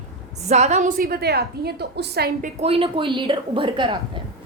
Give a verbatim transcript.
ज़्यादा मुसीबतें आती हैं तो उस टाइम पे कोई ना कोई लीडर उभर कर आता है।